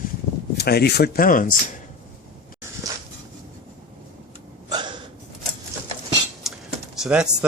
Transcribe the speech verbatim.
eighty foot-pounds. So that's the